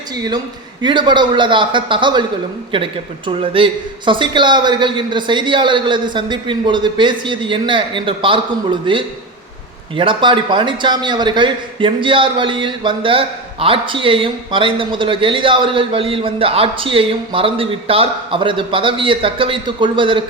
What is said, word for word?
முயற்சியிலும் ஈடுபட உள்ளதாக தகவல்களும் கிடைக்கப்பெற்றுள்ளது. சசிகலா அவர்கள் இன்று செய்தியாளர்களது சந்திப்பின் பொழுது பேசியது என்ன என்று பார்க்கும் பொழுது, எடப்பாடி பழனிசாமி அவர்கள் எம்ஜிஆர் வழியில் வந்த ஆட்சியையும் மறைந்த முதல்வர் ஜெயலலிதா அவர்கள் வழியில் வந்த ஆட்சியையும் மறந்துவிட்டார். அவரது பதவியை தக்க வைத்துக் கொள்வதற்கு